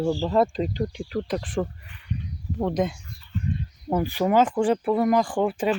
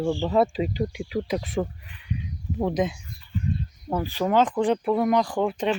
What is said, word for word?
Багато і тут, і тут, так що буде. Вон сумах уже повимахував, треба